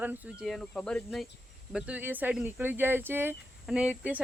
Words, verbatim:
કારણ શું છે એનું ખબર જ નહીં. બધું એ સાઈડ નીકળી જાય છે અને તે